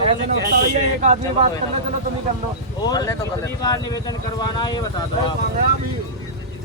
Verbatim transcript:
एक आदमी बात करना, चलो तुम ही कर लो। और तो कितनी बार निवेदन करवाना है ये बता दो आप।